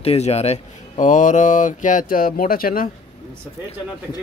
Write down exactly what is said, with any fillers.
तेज़ जा रहा है। और क्या मोटा चना, सफ़ेद चना तकरीबन